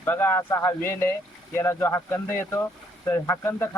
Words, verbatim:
बघा असा हा वेल आहे, याला जो हा कंद येतो तर हा कंद